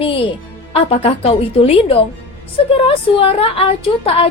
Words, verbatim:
Nih, apakah kau itu Lindong? Segera suara acuh tak